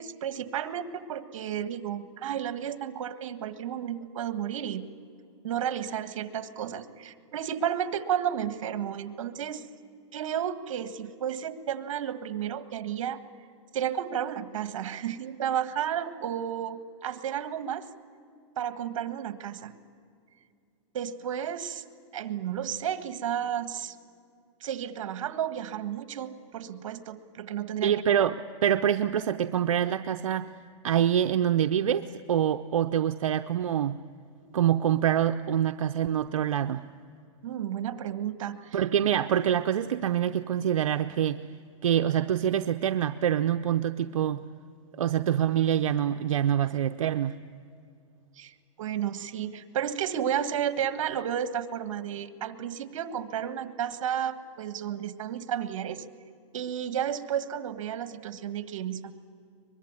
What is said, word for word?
Pues, principalmente porque digo: "Ay, la vida es tan corta y en cualquier momento puedo morir y no realizar ciertas cosas", principalmente cuando me enfermo. Entonces, creo que si fuese eterna, lo primero que haría sería comprar una casa, trabajar o hacer algo más para comprarme una casa. Después, eh, no lo sé, quizás seguir trabajando, viajar mucho, por supuesto, porque no tendría Oye, que pero, pero por ejemplo, o sea, ¿te comprarás la casa ahí en donde vives o, o te gustaría como, como comprar o- una casa en otro lado? mm, buena pregunta. Porque mira, porque la cosa es que también hay que considerar que, que, o sea, tú sí eres eterna, pero en un punto tipo, o sea, tu familia ya no, ya no va a ser eterna. Bueno, sí, pero es que si voy a ser eterna, lo veo de esta forma de, al principio comprar una casa, pues, donde están mis familiares, y ya después cuando vea la situación de que mis